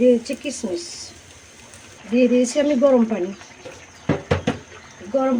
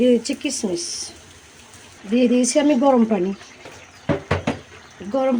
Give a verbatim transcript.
দিয়েছি কিশমিশ, দিয়ে দিয়েছি আমি গরম পানি। গরম